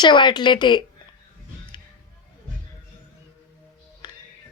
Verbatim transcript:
वाटले ते